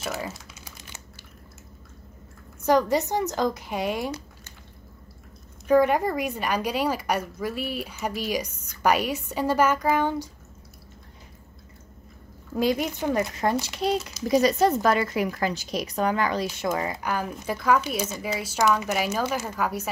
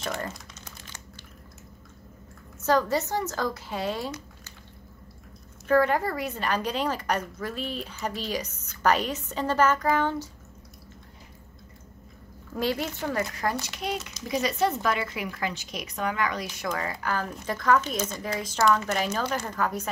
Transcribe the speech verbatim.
Sure. So this one's okay. For whatever reason, I'm getting like a really heavy spice in the background. Maybe it's from the crunch cake, because it says buttercream crunch cake, so I'm not really sure. Um, the coffee isn't very strong, but I know that her coffee